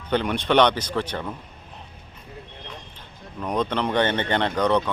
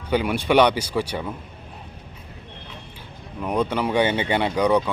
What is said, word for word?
Municipal ఆఫీస్కి వచ్చాను. నూతనంగా ఎన్నికైన గౌరవ